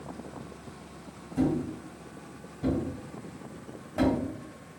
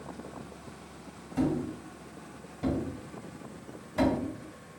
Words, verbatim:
(no speech)